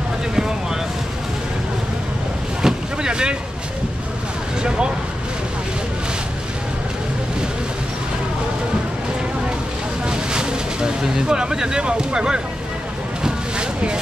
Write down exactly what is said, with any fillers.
那就没办法了。这不讲的，小红。过来，我们讲这把五百块。